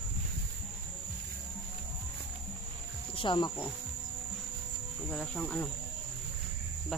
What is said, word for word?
Kasama ko. Magala siyang ano.